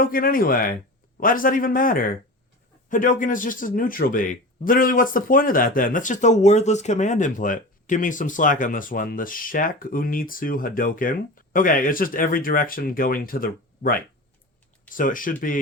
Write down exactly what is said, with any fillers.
Hadouken anyway? Why does that even matter? Hadouken is just a neutral B. Literally, what's the point of that then? That's just a worthless command input. Give me some slack on this one. The Shakunitsu Hadouken. Okay, it's just every direction going to the right. So it should be